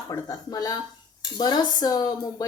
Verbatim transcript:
पडतात. मला बरंच मुंबई